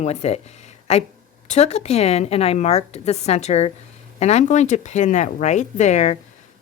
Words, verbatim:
with it. I took a pin and I marked the center, and I'm going to pin that right there